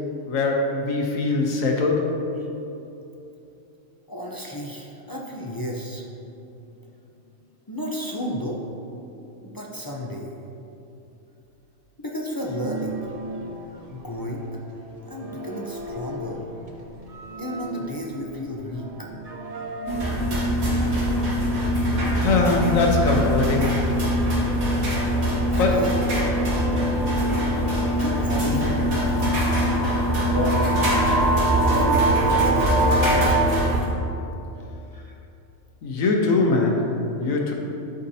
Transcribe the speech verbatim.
where we feel settled? Honestly, I feel yes. Not soon though, but someday. Because we are learning, growing, and becoming stronger, even on the days we feel weak. Ah, that's comforting. But For me, you too, man. You too.